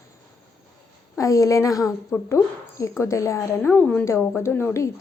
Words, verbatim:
ಎಲೆನ ಹಾಕ್ಬಿಟ್ಟು ಇಕ್ಕೋದೆಲೆ ಹಾರನ ಮುಂದೆ ಹೋಗೋದು ನೋಡಿ.